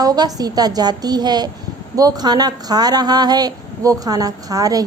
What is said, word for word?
होगा सीता जाती है, वो खाना खा रहा है, वो खाना खा रही